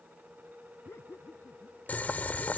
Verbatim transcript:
(no speech)